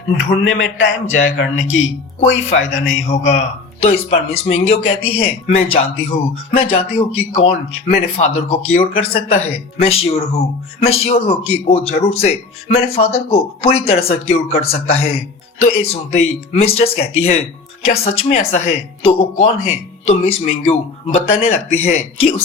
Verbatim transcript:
ढूंढने में टाइम जाया करने की कोई फायदा नहीं होगा। तो इस पर मिस मिंग्यो कहती है, मैं जानती हूँ मैं जानती हूँ कि कौन मेरे फादर को क्योर कर सकता है। मैं श्योर हूँ मैं श्योर हूँ कि वो जरूर से मेरे फादर को पूरी तरह से क्योर कर सकता है। तो ये सुनते ही मिस्ट्रेस कहती है, क्या सच में ऐसा है? तो वो कौन है? तो मिस मिंग्यो बताने लगती है कि